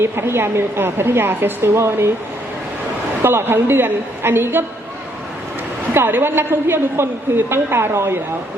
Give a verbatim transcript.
พัทยาพัทยาเฟสติวัลนี้ตลอดทั้งเดือนอันนี้ก็กล่าวได้ว่านักท่องเที่ยวทุกคนคือตั้งตารออยู่แล้ว